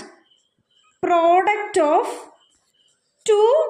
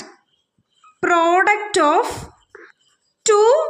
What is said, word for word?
product of two